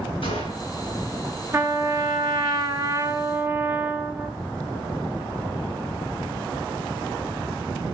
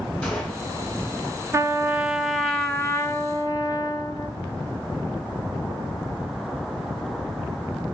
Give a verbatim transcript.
(no speech)